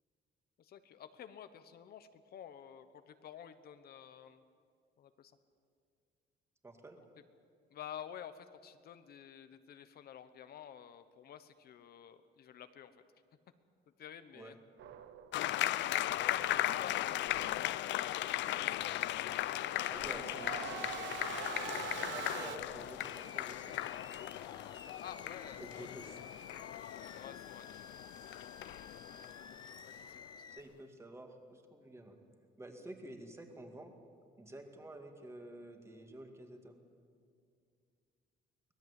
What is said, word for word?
C'est ça que après moi personnellement je comprends, heu, quand les parents ils te donnent, hem, comment on appelle ça? Smartphone? Les bah, ouais en fait quand ils donnent des des téléphones à leurs gamins, heu, pour moi c'est qu'ils veulent la paix en fait. C'est terrible mais Ouais. Ouais, c'est après il y a il y a beaucoup de choses aussi qui jouent Ah ouais, c'est avec vrai. les petits. C'est vrai, c'est vrai. C'est vrai que c'est Tu sais, ils peuvent savoir où se trouve le gamin. Bah, dis-toi qu'il y a des sacs qu'on vend directement avec, heu, des géolocalisateurs.